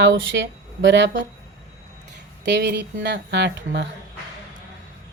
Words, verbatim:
આવશે, બરાબર. તેવી રીતના આઠમાં